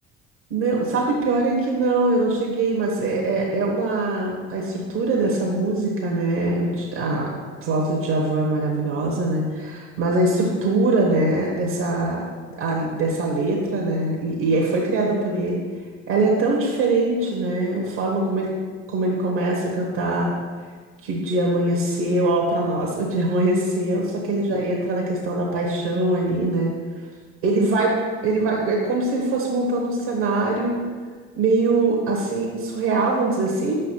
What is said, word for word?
Não, sabe, pior é que não, eu não cheguei, mas é, é, é uma, a estrutura dessa música, né? A voz do Djavan é maravilhosa, né? Mas a estrutura, né, dessa, a- dessa letra, né? E, e foi criada por ele, ela é tão diferente, né? A forma como ele, como ele começa a cantar que o dia amanheceu, ó, pra nós, o dia amanheceu, só que ele já entra na questão da paixão ali, né? Ele vai, ele vai, é como se ele fosse montando um cenário meio assim, surreal, vamos dizer assim.